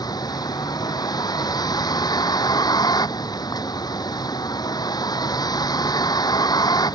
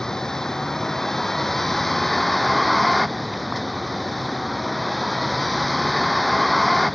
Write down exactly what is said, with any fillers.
(no speech)